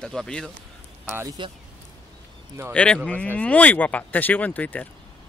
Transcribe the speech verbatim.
tu apellido, a Alicia. No, Eres no muy guapa, te sigo en Twitter.